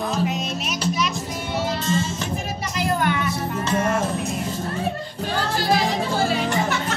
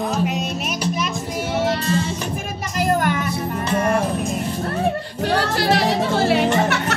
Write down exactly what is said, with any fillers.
Okay, next classmate. Sunod na kayo ah. Sunod na kayo ulit.